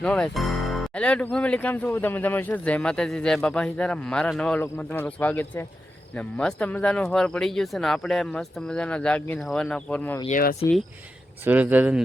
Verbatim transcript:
નો વેચાય. Hello two family, કેમ છો? તમે તમે શું? જય માતાજી, જય બાપા સીતારામ. મારા નવા લોકમાં તમારું સ્વાગત છે. ને મસ્ત મજાનું હવાર પડી ગયું છે ને આપણે મસ્ત મજાના જાગીને હવાના પોરમાં વ્યવા છીએ સુરત